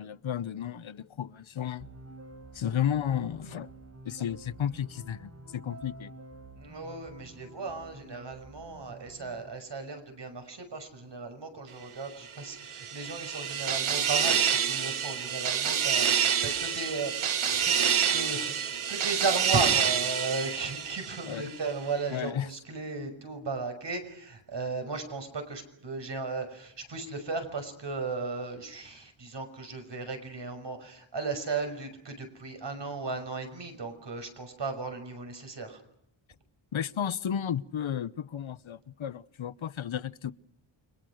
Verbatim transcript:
Il y a plein de noms, il y a des progressions. C'est vraiment... C'est c'est compliqué. C'est compliqué. Ouais, ouais, ouais, mais je les vois, hein, généralement, euh, et ça, et ça a l'air de bien marcher parce que généralement, quand je regarde, je passe, les gens, ils sont généralement pareils, ils le font généralement, t'as t'as que des, euh, que, que des armoires euh, qui, qui peuvent le Ouais. faire, voilà, genre Ouais. musclé et tout, baraqué. Euh, moi, je pense pas que je peux, j'ai, euh, je puisse le faire parce que, euh, je- disons que je vais régulièrement à la salle de- que depuis un an ou un an et demi, donc euh, je pense pas avoir le niveau nécessaire. Mais je pense que tout le monde peut, peut commencer. En tout cas, genre, tu vas pas faire direct